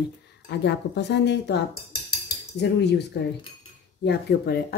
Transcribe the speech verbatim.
अगर आपको पसंद है तो आप ज़रूर यूज़ करें, ये आपके ऊपर है।